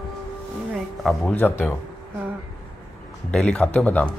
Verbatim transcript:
नहीं। आप भूल जाते हो? हाँ। डेली खाते हो बादाम?